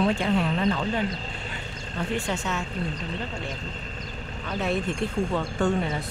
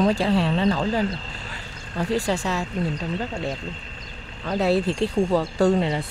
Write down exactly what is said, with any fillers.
Cái chợ hàng nó nổi lên ở phía xa xa, nhìn trông rất là đẹp luôn. Ở đây thì cái khu vật tư này là